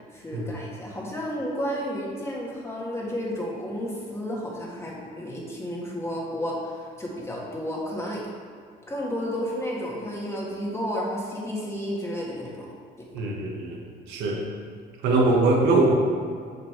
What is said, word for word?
是干一下，好像关于健康的这种公司好像还没听说过，就比较多，可能更多的都是那种像医疗机构啊，然后 C D C 之类的那种地方。嗯嗯嗯，是，反正我我因为我